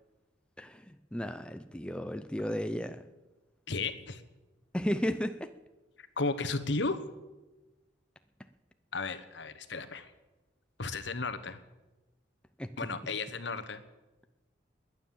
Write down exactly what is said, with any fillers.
No, el tío, el tío de ella. ¿Qué? ¿Cómo que su tío? A ver, a ver, espérame. Usted es del norte. Bueno, ella es del norte.